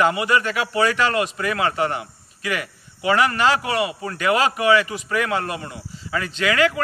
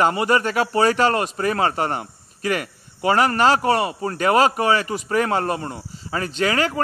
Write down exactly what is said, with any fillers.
दामोदर ताका पळयतालो स्प्रे मारतना कितें कोणाक ना कळो पूण देवाक कळ्ळें तूं स्प्रे मारलो म्हणून आनी जेणे